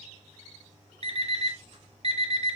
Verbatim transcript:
(no speech)